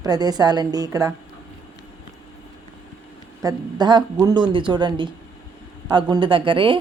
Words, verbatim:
ప్రదేశాలండి. ఇక్కడ పెద్ద గుండు ఉంది చూడండి, ఆ గుండు దగ్గరే